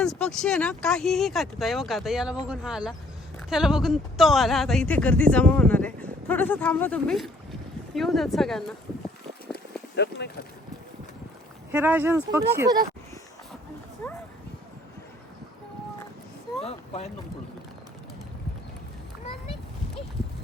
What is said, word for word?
पक्षी आहे ना काहीही खातात आहे बघा. आता याला बघून हा आला, त्याला बघून तो आला. आता इथे गर्दी जमा होणार आहे. थोडंसं थांबा तुम्ही, येऊ द्यात सगळ्यांना. हे राजहंस पक्षी आहेत.